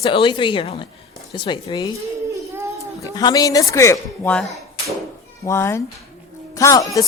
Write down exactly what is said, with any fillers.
So only three here. Hold on. Just wait. Three. Okay. How many in this group? One. One. Count this.